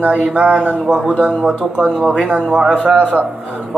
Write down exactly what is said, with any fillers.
إيمانا وهدى وتقى وغنى وعفافا